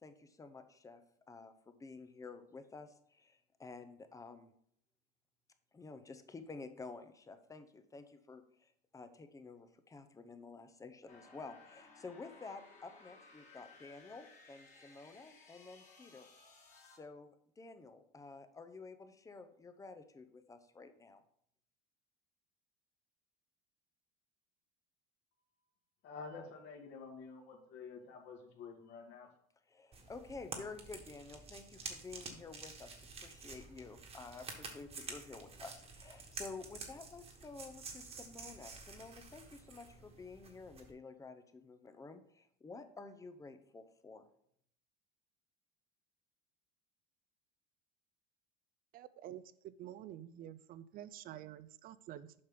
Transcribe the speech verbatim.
Thank you so much, Chef, uh, for being here with us, and um, you know, just keeping it going, Chef. Thank you. Thank you for uh, taking over for Catherine in the last session as well. So with that, up next we've got Daniel, then Simona, and then Peter. So Daniel, uh, are you able to share your gratitude with us right now? Uh, that's a negative. I'm dealing with the complex situation right now. Okay, very good, Daniel. Thank you for being here with us. Appreciate you. I uh, appreciate that you're here with us. So with that, let's go over to Simona. Simona, thank you so much for being here in the Daily Gratitude Movement Room. What are you grateful for? Hello and good morning here from Perthshire in Scotland.